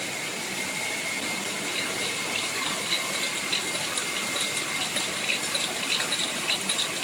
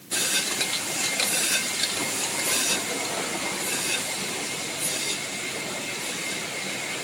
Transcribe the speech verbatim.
(no speech)